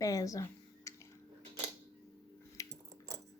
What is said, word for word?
pesa.